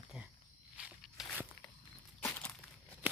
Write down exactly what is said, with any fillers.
จ้ะ